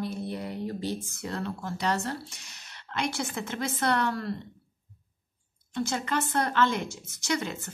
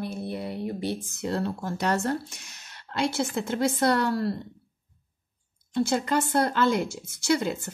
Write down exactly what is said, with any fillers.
familie, iubiți, nu contează. Aici este, trebuie să încercați să alegeți ce vreți să